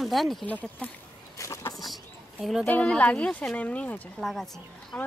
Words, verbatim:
দেন দেখি লোকেরটা এগুলো তো লাগিয়েছে না এমনি হয়েছে লাগাচ্ছি।